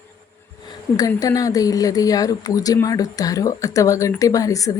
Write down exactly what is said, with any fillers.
ಘಂಟಾನಾದ ಇಲ್ಲದೆ ಯಾರು ಪೂಜೆ ಮಾಡುತ್ತಾರೋ ಅಥವಾ ಗಂಟೆ ಬಾರಿಸದೆ